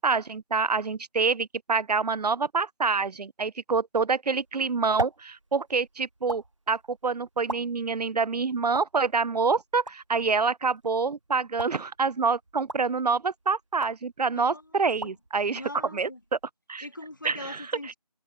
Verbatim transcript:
passagem, tá? A gente teve que pagar uma nova passagem. Aí ficou todo aquele climão, porque, tipo, a culpa não foi nem minha nem da minha irmã, foi da moça. Aí ela acabou pagando as nossas, comprando novas passagens para nós três. Aí já Nossa. começou. E como foi que ela se sentiu?